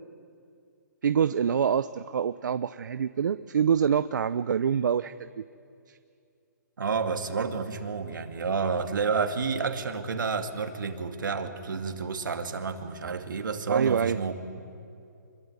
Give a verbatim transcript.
في جزء اللي هو اه استرخاء وبتاع بحر هادي وكده، في جزء اللي هو بتاع ابو جالوم بقى والحتت دي. اه بس برضه مفيش موج يعني، اه تلاقي بقى في اكشن وكده، سنوركلينج وبتاع، وتنزل تبص على سمك ومش عارف ايه، بس برضه ايوه مفيش ايوه. موج.